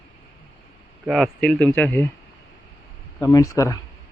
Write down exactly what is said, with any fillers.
का असतील तुमच्या हे कमेंट्स करा.